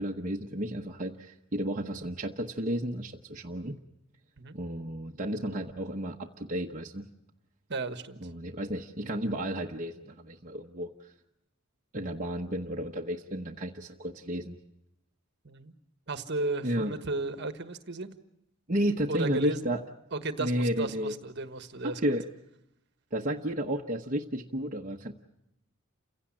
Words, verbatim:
gewesen für mich, einfach halt jede Woche einfach so ein Chapter zu lesen, anstatt zu schauen. Mhm. Und dann ist man halt auch immer up to date, weißt du? Ja, das stimmt. Und ich weiß nicht, ich kann überall halt lesen. Einfach wenn ich mal irgendwo in der Bahn bin oder unterwegs bin, dann kann ich das halt kurz lesen. Hast du Ja. Fullmetal Alchemist gesehen? Nee, tatsächlich Oder noch nicht. gelesen? Da, Okay, das musst, nee, nee, das nee. musst du, den musst du, der ist gut. Okay. Da sagt jeder auch, der ist richtig gut, aber kann,